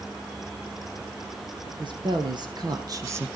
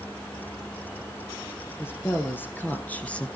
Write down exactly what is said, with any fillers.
His bell is cut, she said.